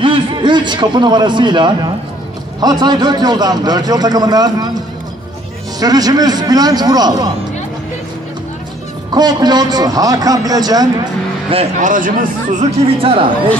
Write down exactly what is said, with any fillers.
yüz üç kapı numarasıyla Hatay dört yoldan dört yol takımından sürücümüz Bülent Vural, co-pilot Hakan Bilecen ve aracımız Suzuki Vitara.